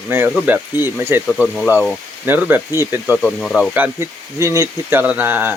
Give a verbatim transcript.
ในรูปแบบที่ไม่ใช่ตัวตนของเราในรูปแบบที่เป็นตัวตนของเราการพิจารณาพิจารณา